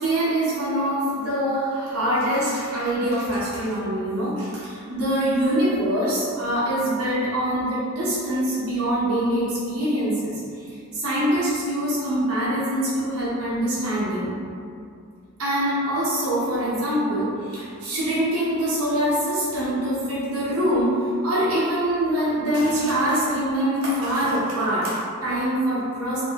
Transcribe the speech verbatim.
C M is one of the hardest idea of astronomy, you know. The universe uh, is built on the distance beyond daily experiences. Scientists use comparisons to help understanding. And also, for example, shrinking the solar system to fit the room, or even when, when stars remain far apart, time for